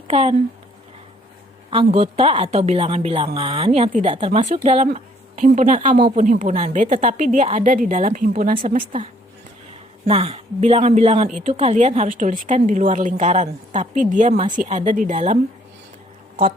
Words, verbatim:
kan. Anggota atau bilangan-bilangan yang tidak termasuk dalam himpunan A maupun himpunan B, tetapi dia ada di dalam himpunan semesta. Nah, bilangan-bilangan itu kalian harus tuliskan di luar lingkaran, tapi dia masih ada di dalam